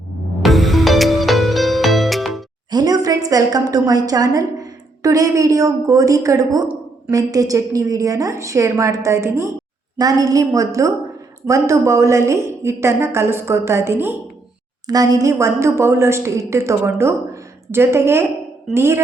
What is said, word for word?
Hello friends, welcome to my channel. Today video ಗೋಧಿ ಕಡುಬು ಮೆಂತ್ಯ ಚಟ್ನಿ ವಿಡಿಯೋನ ಶೇರ್ ಮಾಡ್ತಾ ಇದ್ದೀನಿ. ನಾನು ಇಲ್ಲಿ ಮೊದಲು ಒಂದು ಬೌಲ್ ಅಲ್ಲಿ ಹಿಟ್ಟನ್ನ ಕಲಸ್ಕೊಳ್ತಾ ಇದ್ದೀನಿ. ನಾನು ಇಲ್ಲಿ ಒಂದು ಬೌಲ್ ಅಷ್ಟು ಹಿಟ್ಟು ತಗೊಂಡು ಜೊತೆಗೆ ನೀರು